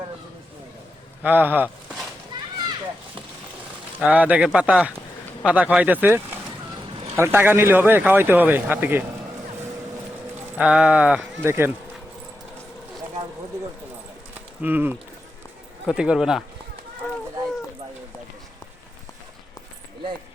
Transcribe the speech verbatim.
হ্যাঁ হ্যাঁ দেখেন পাতা পাতা খাওয়াইতেছে, তাহলে টাকা নিলে হবে, খাওয়াইতে হবে হাত থেকে। দেখেন হুম ক্ষতি করবে না।